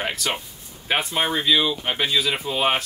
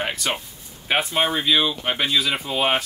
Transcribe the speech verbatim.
Alright, so that's my review. I've been using it for the last